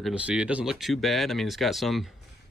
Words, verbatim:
We're gonna see. It doesn't look too bad. I mean, it's got some